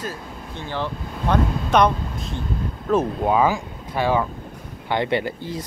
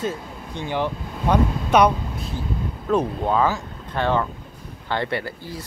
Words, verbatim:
是经由环岛铁路网开往台北的一